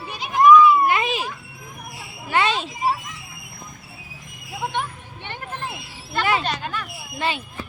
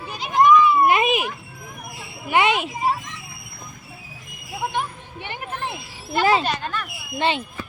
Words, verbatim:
नहीं नहीं देखो तो गिरेंगे तो नहीं, नहीं जाएगा ना, नहीं।